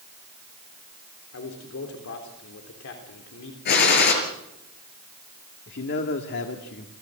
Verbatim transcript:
I was to go to Boston with the captain to meet them. If you know those habits, you can